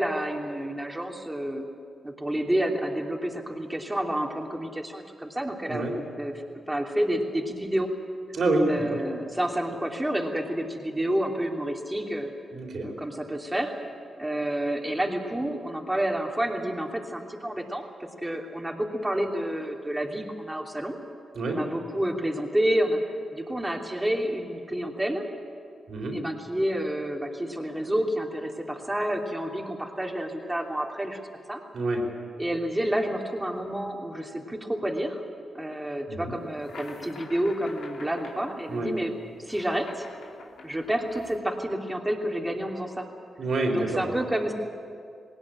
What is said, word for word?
à une une agence, heu, pour l'aider à à développer sa communication, avoir un plan de communication et trucs comme ça, donc elle a, Ouais. heu, f enfin, elle fait des des petites vidéos. Ah oui, d'accord. Heu, c'est un salon de coiffure et donc elle fait des petites vidéos un peu humoristiques, heu heu, OK. comme ça peut se faire. Heu et là, du coup, on en parlait la dernière fois, elle me dit: «Mais en fait, c'est un petit peu embêtant parce qu'on a beaucoup parlé de de la vie qu'on a au salon. On a Ouais. beaucoup, heu, plaisanté, on a du coup, on a attiré une clientèle Mmh et ben, mh. qui est, heu, bah, qui est sur les réseaux, qui est intéressée par ça, heu, qui a envie qu'on partage les résultats avant-après, les choses comme ça» Ouais. et elle me disait: «Là, je me retrouve à un moment où je sais plus trop quoi dire», heu, tu Mmh vois? Comme, heu, mh. comme petite vidéo, comme blague ou quoi et elle me dit: Ouais. «Mais si j'arrête, je perds toute cette partie de clientèle que j'ai gagnée en faisant ça» Ouais, et donc c'est un peu d'accord. comme s